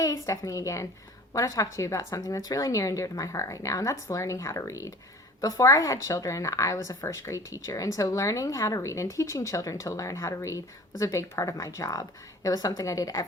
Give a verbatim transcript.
Hey, Stephanie again. I want to talk to you about something that's really near and dear to my heart right now, and that's learning how to read. Before I had children, I was a first grade teacher, and so learning how to read and teaching children to learn how to read was a big part of my job. It was something I did every